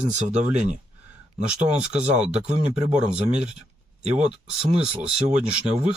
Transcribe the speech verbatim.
разница в давлении. На что он сказал: так вы мне прибором замерьте. И вот смысл сегодняшнего выхода.